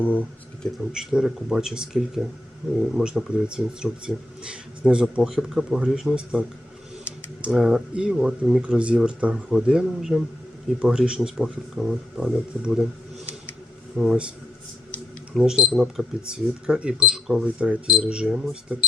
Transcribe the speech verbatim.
Скільки там, чотири кубачі, скільки, можна подивитися інструкції. Знизу похибка, погрішність, так. І от в мікрозівертах година вже, і погрішність, похибка падати буде. Ось. Нижня кнопка підсвітка і пошуковий третій режим, ось такий.